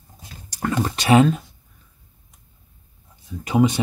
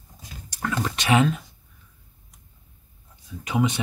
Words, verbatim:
Number ten, and Thomas